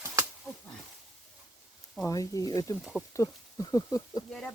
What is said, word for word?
Ay ödüm koptu. Yere